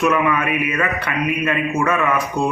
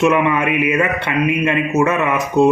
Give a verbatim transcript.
తులమారి లేదా కన్నింగ్ అని కూడా రాసుకోవచ్చు.